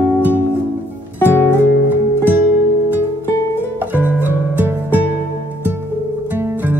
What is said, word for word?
(no speech)